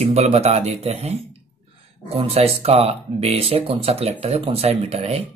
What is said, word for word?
Symbol बता देते हैं, कौन सा इसका बेस है, कौन सा कलेक्टर है, कौन सा एमिटर है।